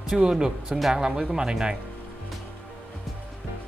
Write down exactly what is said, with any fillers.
chưa được xứng đáng lắm với cái màn hình này.